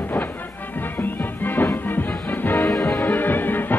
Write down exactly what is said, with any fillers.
(no speech)